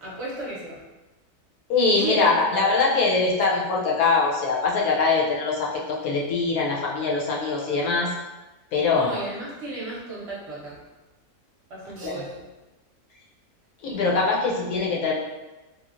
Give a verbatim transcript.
Apuesto que sí. Y mira, la verdad que debe estar mejor que acá, o sea, pasa que acá debe tener los afectos que le tiran, la familia, los amigos y demás, No, y pero, además tiene más contacto acá. Pasa un poco eso. y pero capaz que si tiene que